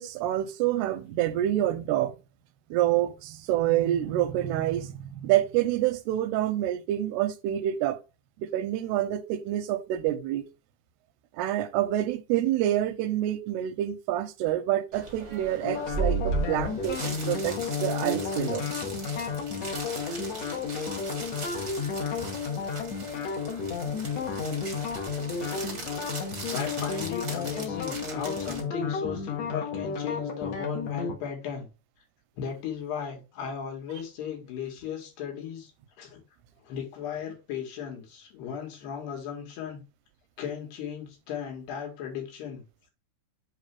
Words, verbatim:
also have debris on top, rocks, soil, broken ice that can either slow down melting or speed it up, depending on the thickness of the debris. And a very thin layer can make melting faster, but a thick layer acts like a blanket and protects the ice below. I find it amazing how something so simple can change the whole melt pattern. That is why I always say glacier studies require patience. One wrong assumption can change the entire prediction.